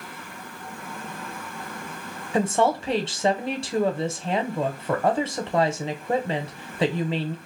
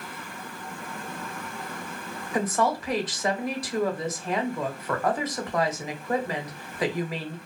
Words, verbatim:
Consult page seventy-two of this handbook for other supplies and equipment that you may